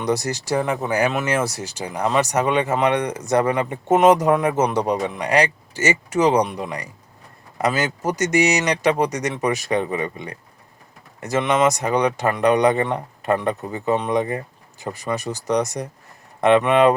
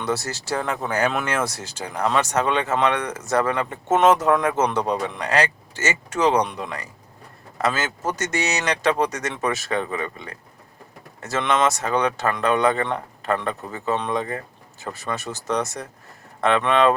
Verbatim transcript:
গন্ধ সৃষ্টি হয় না, কোনো অ্যামোনিয়াও সৃষ্টি হয় না। আমার ছাগলের খামারে যাবেন আপনি, কোনো ধরনের গন্ধ পাবেন না, এক একটুও গন্ধ নাই। আমি প্রতিদিন একটা প্রতিদিন পরিষ্কার করে ফেলি, এই জন্য আমার ছাগলের ঠান্ডাও লাগে না, ঠান্ডা খুবই কম লাগে, সবসময় সুস্থ আছে। আর আপনারা